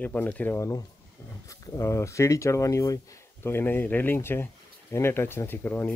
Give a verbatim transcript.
એ પણ નથી રહેવાનું. સીડી ચડવાની હોય તો એને રેલિંગ છે એને ટચ નથી કરવાની.